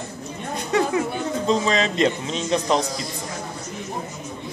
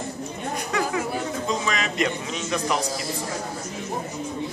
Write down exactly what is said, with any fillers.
Это был мой обед, мне не досталось пиццы.